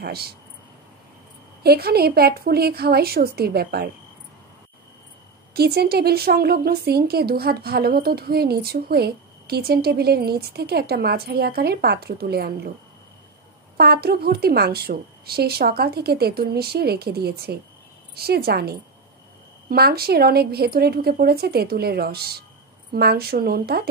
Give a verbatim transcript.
ইতিহাস। এখানে পেট ফুলিয়ে খাওয়াই স্বস্তির ব্যাপার। কিচেন টেবিল সংলগ্ন সিঙ্কে দুহাত ভালো মতো ধুয়ে নিচু হয়ে কিচেন টেবিলের নিচ থেকে একটা মাঝারি আকারের পাত্র তুলে আনলো। পাত্র ভর্তি মাংস, সেই সকাল থেকে তেঁতুল মিশিয়ে রেখে দিয়েছে। সে জানে মাংসের অনেক ভেতরে ঢুকে পড়েছে তেঁতুলের রস। মাংস নোনতা